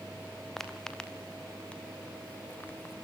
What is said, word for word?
(no speech)